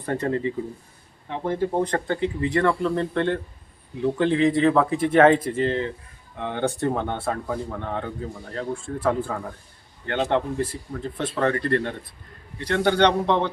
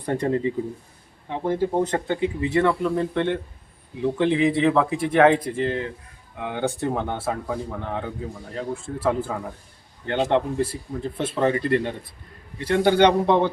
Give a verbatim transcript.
संस्थांच्या निधीकडून. आपण इथे पाहू शकता की विजन आपलं मेन पहिले लोकली हे जे बाकीचे जे आहे जे रस्ते म्हणा, सांडपाणी म्हणा, आरोग्य म्हणा, या गोष्टी चालूच राहणार आहे. याला तर आपण बेसिक म्हणजे फर्स्ट प्रायोरिटी देणारच. याच्यानंतर जर आपण पाहू